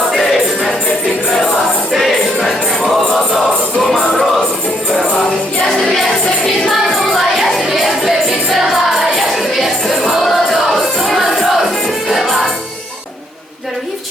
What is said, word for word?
Ти ж мене підвела, ти ж мене молодого з ума розуму вела. Я ж тобі все підманула, я ж тобі все підвела, я ж тобі все молодого з ума розуму вела. Дорогі